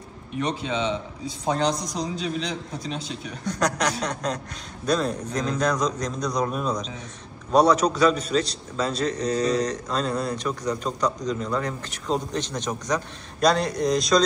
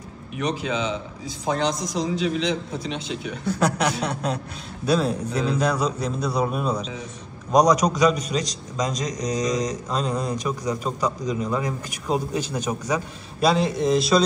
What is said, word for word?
Yok ya, fayansa salınca bile patinaj çekiyor. Değil mi? Zeminden evet. zor, zeminde zorlanıyorlar. Evet. Vallahi çok güzel bir süreç. Bence e, aynen aynen çok güzel, çok tatlı görünüyorlar. Hem küçük oldukları için de çok güzel. Yani e, şöyle